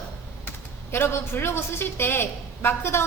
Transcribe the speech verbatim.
여러분 블로그 쓰실 때 마크다운